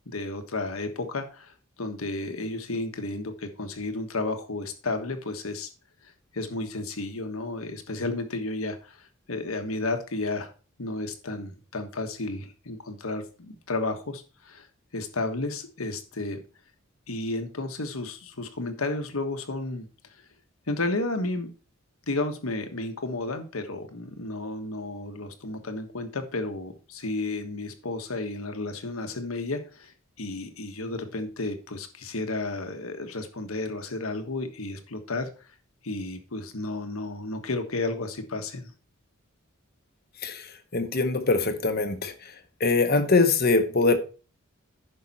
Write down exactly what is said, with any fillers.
de otra época, donde ellos siguen creyendo que conseguir un trabajo estable, pues es, es muy sencillo, ¿no? Especialmente yo ya, eh, a mi edad, que ya no es tan, tan fácil encontrar trabajos estables, este, y entonces sus, sus comentarios luego son, en realidad a mí, digamos, me, me incomodan, pero no, no los tomo tan en cuenta, pero sí en mi esposa y en la relación hacen mella, y, y yo de repente pues quisiera eh, responder o hacer algo y, y explotar, y pues no, no, no quiero que algo así pase, ¿no? Entiendo perfectamente. Eh, antes de poder